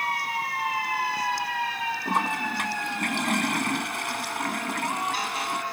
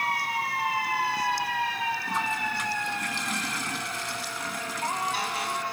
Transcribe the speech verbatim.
(no speech)